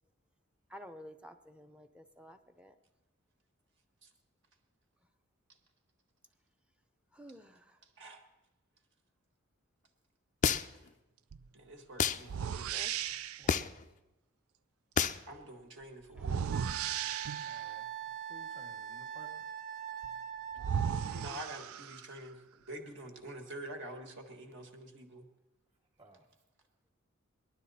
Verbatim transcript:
I don't really talk to him like this, so I forget. Man, this works. I'm doing training for work. Uh, who you training? You partner? No, I gotta do these training. They do it on the twenty-third. I got all these fucking emails from these people.